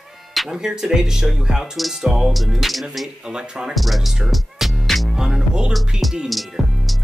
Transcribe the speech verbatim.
And I'm here today to show you how to install the new Innovate electronic register on an older P D meter.